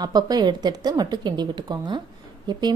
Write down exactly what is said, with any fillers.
அப்பப்போ எடுத்து எடுத்து மட்டும் கிண்டி விட்டுக்கோங்க. எப்பயும்